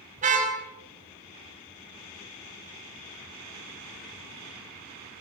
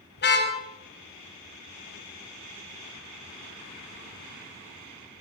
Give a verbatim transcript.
(no speech)